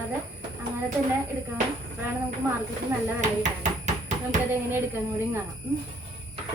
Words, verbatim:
അത് അങ്ങനെ തന്നെ എടുക്കണം. അപ്പോഴാണ് നമുക്ക് മാർക്കറ്റിൽ നല്ല വില കിട്ടാൻ. നമുക്കത് എങ്ങനെ എടുക്കാനും കൂടി കാണാം.